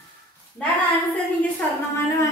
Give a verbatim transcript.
എന്താണ് ആൻസർ? എനിക്ക് സ്വർണ്ണമാനം